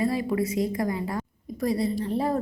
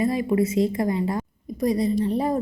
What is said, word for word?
மிளகாய் பொடி சேர்க்க வேண்டாம். இப்போ இதை நல்லா